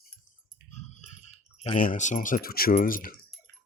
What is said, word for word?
Rien, sans cette autre chose.